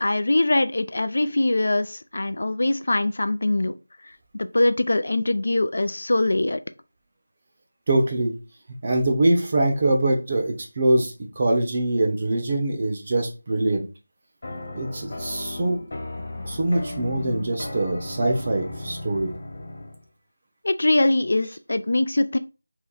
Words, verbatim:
I reread it every few years and always find something new. The political intrigue is so layered. Totally. And the way Frank Herbert uh, explores ecology and religion is just brilliant. It's, it's so so much more than just a sci-fi story. It really is. It makes you think